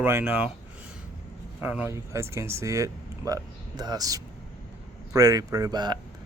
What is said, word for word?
right now. I don't know if you guys can see it, but that's pretty pretty bad.